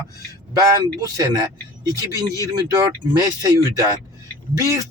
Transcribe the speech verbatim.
Ben bu sene iki bin yirmi dört M S Ü'den bir